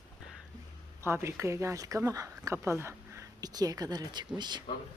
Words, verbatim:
Fabrikaya geldik ama kapalı. ikiye kadar açıkmış.